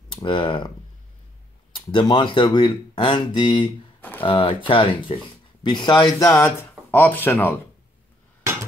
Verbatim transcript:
uh, the monster wheel and the uh, carrying case. Besides that, optional